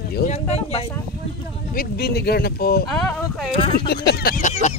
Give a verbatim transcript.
Yun. With vinegar na po. Ah, okay.